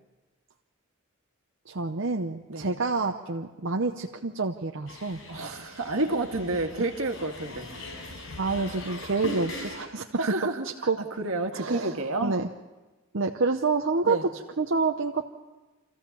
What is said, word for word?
저는 네. 제가 좀 많이 즉흥적이라서 아닐 것 같은데 계획적일 것 같은데. 아유 저 좀 계획이 없이 사는 사람이어 가지고 아 그래요? 즉흥적이에요? 네. 네 그래서 상대도 네. 즉흥적인 것